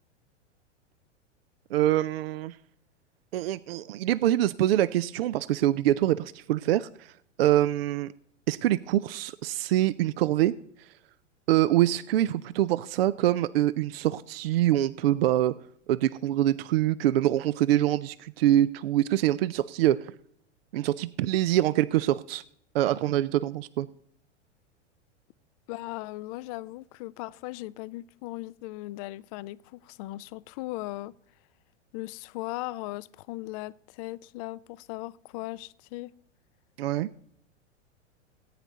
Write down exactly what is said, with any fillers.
Euh, on- on- on- il est possible de se poser la question, parce que c'est obligatoire et parce qu'il faut le faire, euh, est-ce que les courses, c'est une corvée? Euh, ou est-ce qu'il faut plutôt voir ça comme euh, une sortie où on peut bah, euh, découvrir des trucs, euh, même rencontrer des gens, discuter, tout? Est-ce que c'est un peu une sortie, euh, une sortie plaisir en quelque sorte? Euh, à ton avis, toi, t'en penses quoi? Bah, moi, j'avoue que parfois, j'ai pas du tout envie de- d'aller faire les courses, hein. Surtout euh, le soir, euh, se prendre la tête là pour savoir quoi acheter. Ouais.